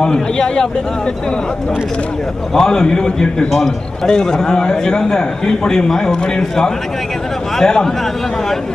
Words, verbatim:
collar இருபத்தி எட்டு collar சிறந்த கீழ்ப்படியும் நாய் ஒபீடியன்ஸ் டாக் சேலம்